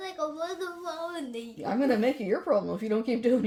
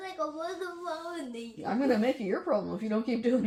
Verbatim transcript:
Like a mother phone. I'm gonna make it your problem if you don't keep doing it.